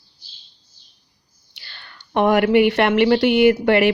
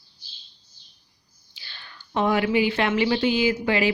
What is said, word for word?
और मेरी फैमिली में तो ये बड़े